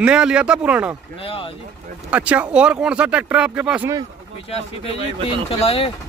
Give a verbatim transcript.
नया लिया था पुराना? नया जी। अच्छा, और कौन सा ट्रैक्टर है आपके पास में? पिचासी थे जी, तीन चलाए।